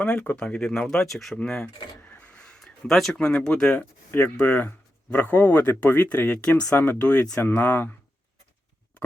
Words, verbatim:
панельку, там від'єднав датчик, щоб не... Датчик в мене буде якби враховувати повітря, яким саме дується на